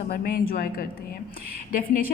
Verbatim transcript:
Summer में enjoy करते हैं। डेफिनेशन